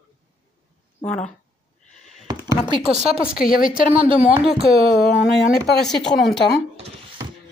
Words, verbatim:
Voilà. On a pris que ça parce qu'il y avait tellement de monde qu'on n'est pas resté trop longtemps.